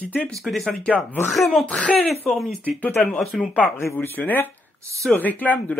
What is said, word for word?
cité, puisque des syndicats vraiment très réformistes et totalement, absolument pas révolutionnaires se réclament de la